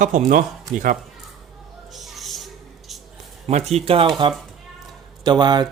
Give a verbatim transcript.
ครับผมเนาะนี่ครับมาที่เก้าครับแต่ว่า